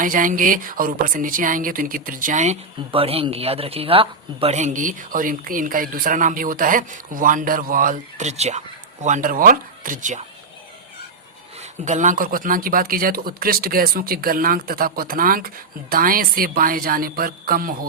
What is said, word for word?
जाएंगे और ऊपर से नीचे आएंगे तो इनकी त्रिज्याएं बढ़ेंगी, याद रखिएगा बढ़ेंगी। और इन, इनका एक दूसरा नाम भी होता है वांडर वाल त्रिज्या, वांडर वाल त्रिज्या। गलनांक और क्वथनांक की बात की जाए तो उत्कृष्ट गैसों के गलनांक तथा क्वथनांक दाएं से बाएं जाने पर कम हो